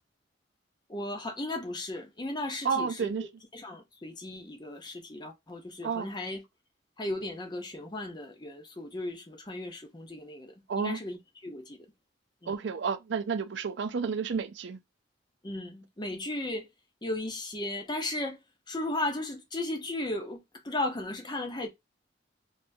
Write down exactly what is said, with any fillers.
我好应该不是，因为那尸体哦，对，是那是街上随机一个尸体，然后就是好像哦还还有点那个玄幻的元素，就是什么穿越时空这个那个的，应该是哦个英剧，我记得。嗯，OK，哦，那那就不是，我刚说的那个是美剧。嗯，美剧也有一些，但是说实话，就是这些剧，我不知道可能是看了太